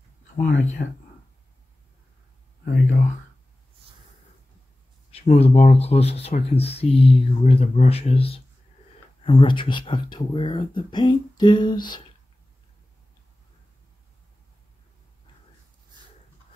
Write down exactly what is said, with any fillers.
Come on, I can't. There we go. Just move the bottle closer so I can see where the brush is in retrospect to where the paint is.